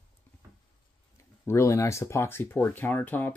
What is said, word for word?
Really nice epoxy poured countertop.